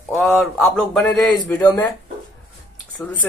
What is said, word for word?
और आप लोग बने रहे इस वीडियो में शुरू से।